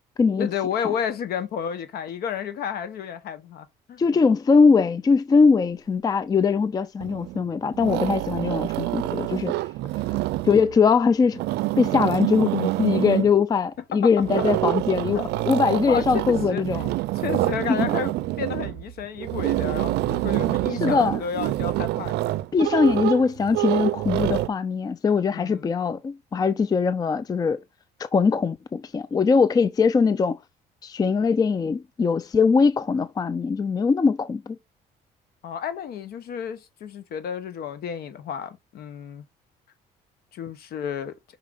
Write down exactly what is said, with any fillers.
跟你一对对，我也我起看。也是跟朋友一起看，一个人去看还是有点害怕。就这种氛围，就是氛围，可能大家有的人会比较喜欢这种氛围吧，但我不太喜欢这种场景，就是主要主要还是被吓完之后，可能自己一个人就无法一个人待在房间里，无法一个人哦，上厕所这确实，种。确实感觉会变得很疑神疑鬼的，然后会有一想是的，都要要害怕的。闭上眼睛就会想起那个恐怖的画面，所以我觉得还是不嗯要，我还是拒绝任何就是纯恐怖片。我觉得我可以接受那种悬疑类电影里有些微恐的画面，就是没有那么恐怖。哦，哎，那你就是就是觉得这种电影的话，嗯，就是